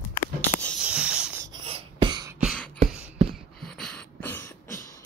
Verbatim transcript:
(no speech)